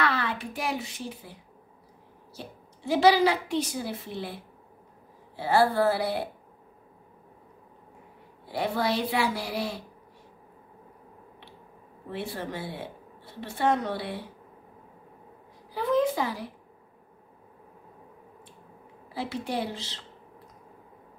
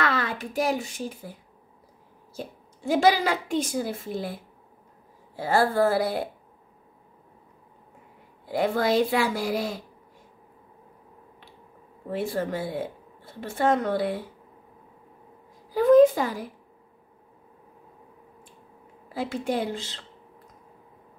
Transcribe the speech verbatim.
Α, επιτέλους ήρθε. Δεν περνατήσει ρε φίλε. Ράδω ρε. Ρε βοήθαμε ρε. Βοήθαμε ρε. Θα πεθάνω ρε. Ρε βοήθα ρε. Επιτέλους.